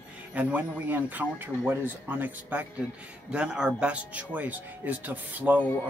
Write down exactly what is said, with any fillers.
And when we encounter what is unexpected, then our best choice is to flow